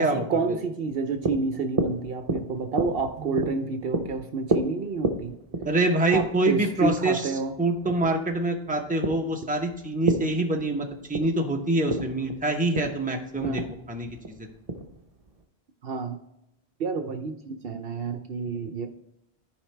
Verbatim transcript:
क्या ऐसी होता है कौन फिर? सी चीज है जो चीनी से नहीं बनती? आप मेरे को बताओ। आप कोल्ड ड्रिंक पीते हो, क्या उसमें चीनी नहीं होती? अरे भाई, आप कोई भी पेस्ट्री प्रोसेस खाते हो। फूड तो मार्केट में खाते हो वो सारी चीनी से ही बनी, मतलब चीनी तो होती है उसमें, मीठा ही है तो मैक्सिमम हाँ देखो खाने की चीजें। हाँ, यार वही चीज है ना यार कि ये